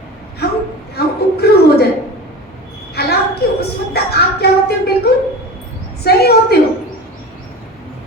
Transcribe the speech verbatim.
हम हम उग्र हो जाए। हालांकि उस वक्त आप क्या होते हो, बिल्कुल सही होते हो,